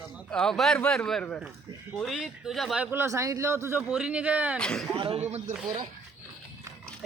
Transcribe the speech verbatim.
बर बर बर बर पोरी तुझ्या बायकोला सांगितलं तुझं पोरी निघन आरोग्य मंत्री पोरा